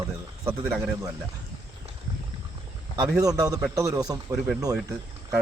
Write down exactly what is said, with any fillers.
അതെ സത്യത്തിൽ അങ്ങനെയൊന്നുമല്ല. അവിഹിതം ഉണ്ടാവുന്ന പെട്ടെന്നൊരു ദിവസം ഒരു പെണ്ണുമായിട്ട്